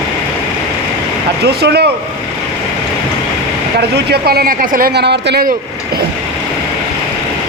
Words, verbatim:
అది చూస్తుండు, ఇక్కడ చూసి చెప్పాలి, నాకు అసలు ఏం కనబడతలేదు.